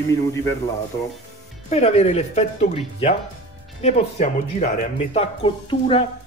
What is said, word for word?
minuti per lato. Per avere l'effetto griglia le possiamo girare a metà cottura